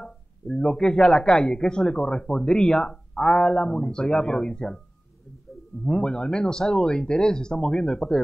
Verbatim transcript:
lo que es ya la calle, que eso le correspondería a la, la municipalidad, municipalidad provincial. Uh-huh. Bueno, al menos algo de interés estamos viendo de parte de